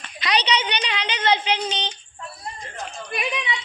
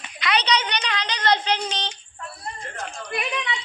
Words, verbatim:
Hi guys, నేను hundred వాళ్ళ friend ని.